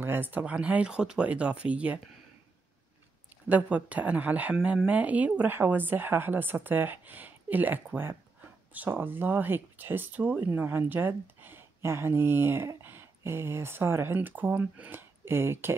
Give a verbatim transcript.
الغاز. طبعا هاي الخطوة إضافية. ذوبتها أنا على حمام مائي وراح أوزعها على سطح الأكواب. ما شاء الله هيك بتحسوا إنه عن جد يعني صار عندكم